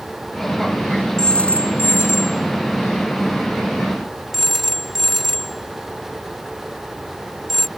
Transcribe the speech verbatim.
(no speech)